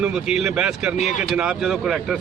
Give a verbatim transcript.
ਵਕੀਲ ਨੇ ਬਹਿਸ ਕਰਨੀ ਹੈ ਕਿ ਜਨਾਬ ਜਦੋਂ ਕਰੈਕਟਰ